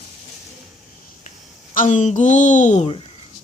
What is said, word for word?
अंगूर।